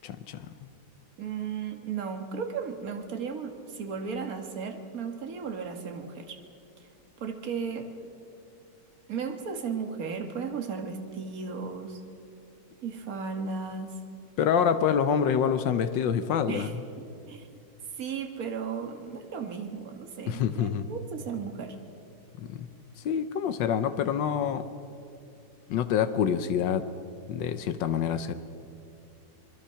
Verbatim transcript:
Chan, chan. Mm, no, creo que me gustaría, vol- si volvieran a ser, me gustaría volver a ser mujer. Porque me gusta ser mujer, puedes usar vestidos y faldas. Pero ahora pues los hombres igual usan vestidos y faldas. Sí, pero no es lo mismo, no sé. Me me gusta ser mujer. Sí, ¿cómo será, no? Pero no, no te da curiosidad de cierta manera ser